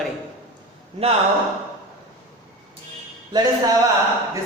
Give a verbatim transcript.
Now let us have a